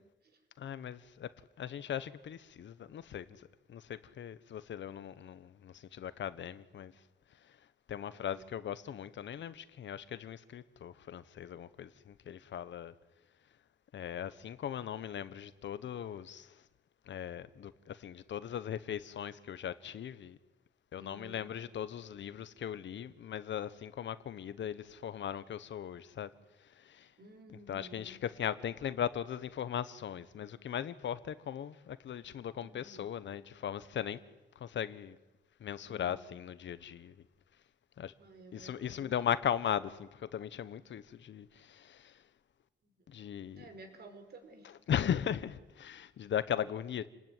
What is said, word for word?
Ai, mas é p- a gente acha que precisa. Não sei, não sei, não sei porque se você leu no, no, no sentido acadêmico, mas tem uma frase que eu gosto muito, eu nem lembro de quem, eu acho que é de um escritor francês, alguma coisa assim, que ele fala, é, assim como eu não me lembro de todos, é, do- assim, de todas as refeições que eu já tive, eu não me lembro de todos os livros que eu li, mas assim como a comida, eles formaram o que eu sou hoje, sabe? Então acho que a gente fica assim, ah, tem que lembrar todas as informações, mas o que mais importa é como aquilo ali te mudou como pessoa, né? De formas que você nem consegue mensurar assim no dia a dia. Acho- Isso, isso me deu uma acalmada, assim, porque eu também tinha muito isso de, de, É, me acalmou também. de dar aquela agonia.